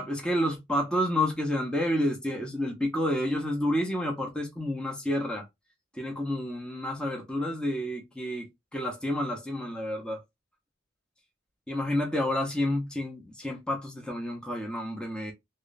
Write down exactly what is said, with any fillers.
Es que los patos no es que sean débiles, tie- es- el pico de ellos es durísimo y aparte es como una sierra. Tiene como unas aberturas de que, que lastiman, lastiman, la verdad. Imagínate ahora cien cien cien patos del tamaño de un caballo. No, hombre, me...